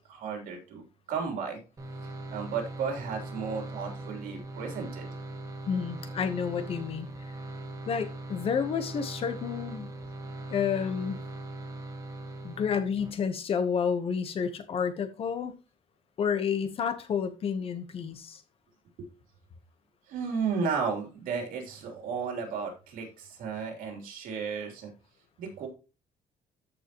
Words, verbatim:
harder to come by, uh, but perhaps more thoughtfully presented. Mhm. I know what you mean. Like there was a certain um, gravitas to a well-researched article or a thoughtful opinion piece. Hmm, Now that it's all about clicks uh, and shares, the